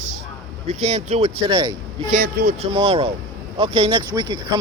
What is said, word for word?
You can't do it today. You can't do it tomorrow. Okay, next week you can come